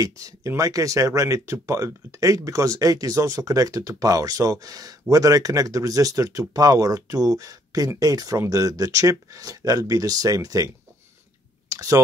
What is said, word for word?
eight. In my case, I ran it to eight because eight is also connected to power. So whether I connect the resistor to power or to pin eight from the, the chip, that'll be the same thing. So